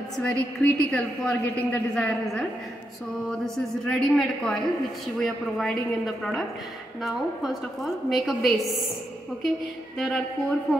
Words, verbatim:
It's very critical for getting the desired result. So this is ready-made coil which we are providing in the product. Now first of all, make a base. Okay, there are four forms